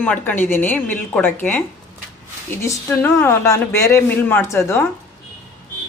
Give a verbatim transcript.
ಮಾಡ್ಕೊಂಡಿದ್ದೀನಿ ಮಿಲ್ ಕೊಡೋಕ್ಕೆ. ಇದಿಷ್ಟನ್ನು ನಾನು ಬೇರೆ ಮಿಲ್ ಮಾಡಿಸೋದು.